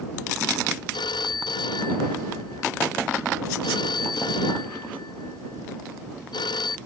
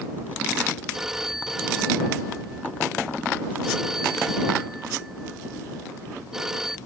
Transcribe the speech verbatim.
(no speech)